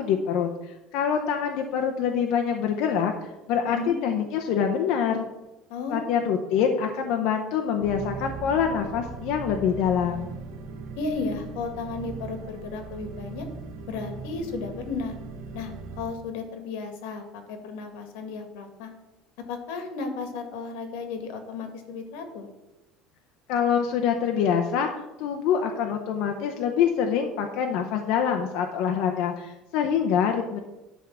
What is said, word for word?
di perut. Kalau tangan di perut lebih banyak bergerak, berarti tekniknya sudah benar. Oh, Latihan rutin akan membantu membiasakan pola nafas yang lebih dalam. iya ya, kalau tangan di perut bergerak lebih banyak, berarti sudah benar. Nah, kalau sudah terbiasa pakai pernafasan diafragma, apakah napas saat olahraga jadi otomatis lebih teratur? Kalau sudah terbiasa, tubuh akan otomatis lebih sering pakai nafas dalam saat olahraga, sehingga ritme